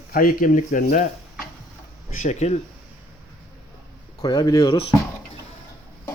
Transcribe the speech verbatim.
kayık yemliklerine bu şekil koyabiliyoruz.